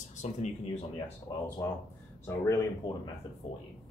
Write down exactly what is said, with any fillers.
something you can use on the S L L as well. So a really important method for you.